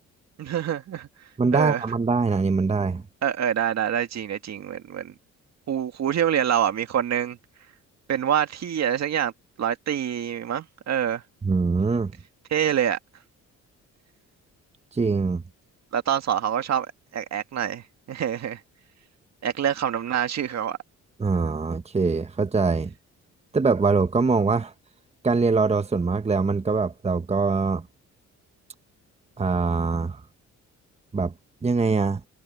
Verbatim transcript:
มันเอได้นะมันอได้นะอันนี้มันได้เออเออได้ได้ได้จริงได้จริงเหมือนเหมือนครูครูที่โรงเรียนเราอ่ะมีคนนึงเป็นว่าที่อะไรสักอย่างร้อยตรีมั้งเอออืมเท่เลยอ่ะจริงแล้วตอนสอนเขาก็ชอบแอกแอกหน่อยแอกเรื่องคำนำหน้าชื่อเขาอ่ะอ๋อโอเคเข้าใจแต่แบบว่าเราก็มองว่าการเรียนรอดอส่วนมากแล้วมันก็แบบเราก็อ่าแบบยังไงอะ